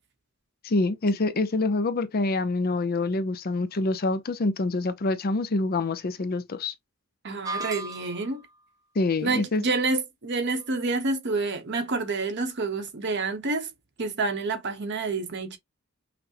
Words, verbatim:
Sí, ese, ese lo juego porque a mi novio le gustan mucho los autos, entonces aprovechamos y jugamos ese los dos. Ah, re bien. No, Sí, ese es, yo en, es- yo en estos días estuve, me acordé de los juegos de antes que estaban en la página de Disney.